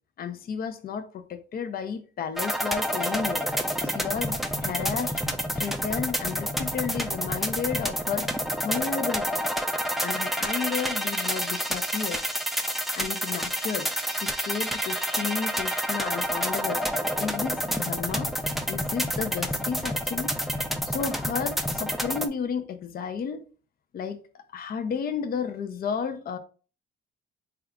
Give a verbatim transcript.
And she was not protected by palace walls anymore. She was harassed, threatened, and repeatedly reminded of her vulnerability. And her anger did not disappear, and it matured. She kept questioning Krishna and Pandava. Is this dharma? Is this the justice actually? So her suffering during exile, like, hardened the resolve uh,